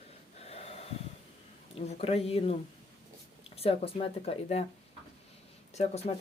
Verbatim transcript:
в Україну. Вся косметика йде. Вся косметика